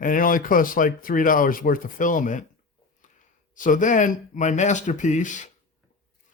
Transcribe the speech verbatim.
and it only costs like three dollars worth of filament. So then my masterpiece